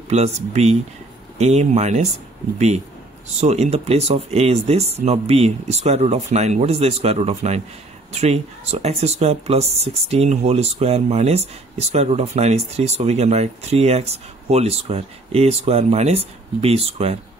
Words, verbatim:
plus b, a minus b. So in the place of a is this, now b, square root of nine. What is the square root of nine? three. So x square plus sixteen whole square minus square root of nine is three. So we can write three x whole square, a square minus b square.